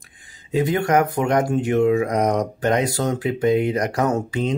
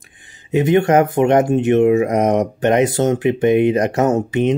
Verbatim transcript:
If you have forgotten your uh, Verizon prepaid account PIN,